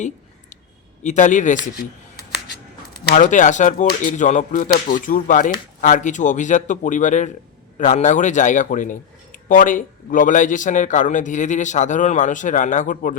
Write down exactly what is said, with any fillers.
ইতালির রেসিপি। ভারতে আসার পর এর জনপ্রিয়তা প্রচুর বাড়ে আর কিছু অভিজাত্য পরিবারের রান্নাঘরে জায়গা করে নেয়। পরে গ্লোবালাইজেশনের কারণে ধীরে ধীরে সাধারণ মানুষের রান্নাঘর পর্যন্ত